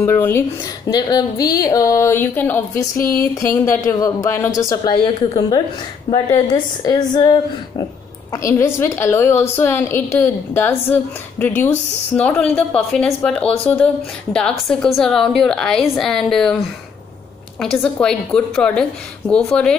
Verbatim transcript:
only. We uh, you can obviously think that uh, why not just apply a cucumber, but uh, this is uh, enriched with aloe also, and it uh, does uh, reduce not only the puffiness but also the dark circles around your eyes, and uh, it is a quite good product. Go for it.